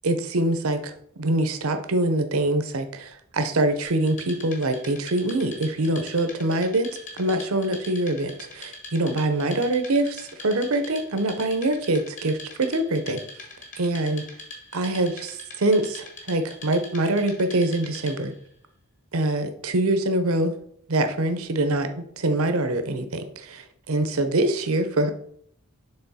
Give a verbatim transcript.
It seems like when you stop doing the things, like, I started treating people like they treat me. If you don't show up to my events, I'm not showing up to your events. You don't buy my daughter gifts for her birthday, I'm not buying your kids gifts for their birthday. And I have since, like, my, my daughter's birthday is in December. Uh, two years in a row, that friend, she did not send my daughter anything. And so this year, for